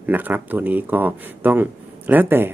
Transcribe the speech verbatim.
นะครับตัวนี้ก็ต้องแล้วแต่